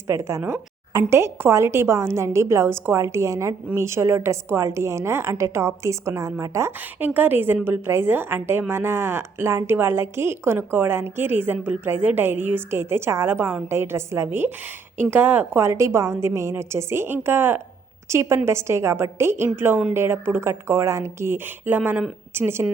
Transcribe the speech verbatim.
పెడతాను. అంటే క్వాలిటీ బాగుందండి, బ్లౌజ్ క్వాలిటీ అయినా మీషోలో డ్రెస్ క్వాలిటీ అయినా. అంటే టాప్ తీసుకున్నాను అనమాట. ఇంకా రీజనబుల్ ప్రైస్, అంటే మన లాంటి వాళ్ళకి కొనుక్కోవడానికి రీజనబుల్ ప్రైస్. డైలీ యూస్కి అయితే చాలా బాగుంటాయి డ్రెస్సులు అవి. ఇంకా క్వాలిటీ బాగుంది మెయిన్ వచ్చేసి. ఇంకా చీప్ అండ్ బెస్టే కాబట్టి ఇంట్లో ఉండేటప్పుడు కట్టుకోవడానికి ఇలా మనం చిన్న చిన్న